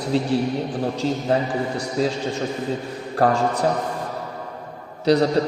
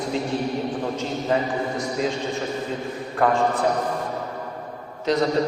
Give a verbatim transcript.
видінні вночі, вдень, коли ти спиш, чи щось тобі кажеться, ти запитаєш,